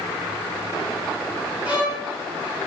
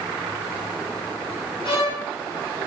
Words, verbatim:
(no speech)